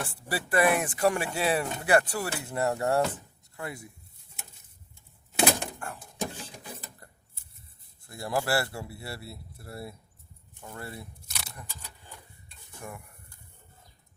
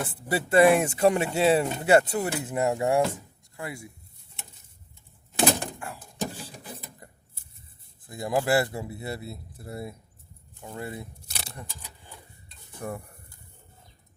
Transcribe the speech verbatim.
That's the big things coming again. We got two of these now, guys. It's crazy. Ow. Shit. Okay. So yeah, my bag's gonna be heavy today already. So